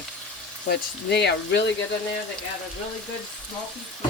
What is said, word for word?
which they are really good in there. They got a really good smoky flavor.